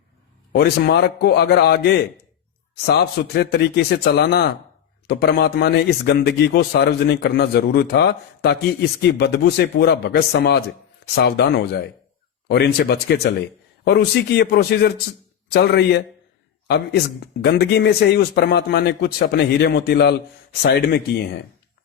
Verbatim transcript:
और इस मार्ग को अगर आगे साफ सुथरे तरीके से चलाना तो परमात्मा ने इस गंदगी को सार्वजनिक करना जरूरी था, ताकि इसकी बदबू से पूरा भगत समाज सावधान हो जाए और इनसे बच के चले। और उसी की ये प्रोसीजर चल रही है। अब इस गंदगी में से ही उस परमात्मा ने कुछ अपने हीरे मोतीलाल साइड में किए हैं।